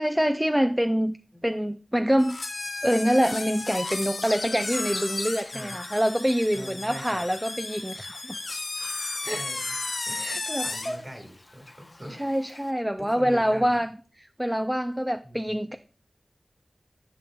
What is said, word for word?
ใช่ๆที่มันเป็นเป็นมันก็เออนั่นแหละมันเป็นไก่เป็นนกอะไรสักอย่างที่อยู่ในบึงเลือดใช่ไหมคะแล้วเราก็ไปยืนบนหน้าผาแล้วก็ไปยิงเขายิงไก่ใช่ใช่แบบว่าเวลาว่างเวลาว่างก็แบบไปยิง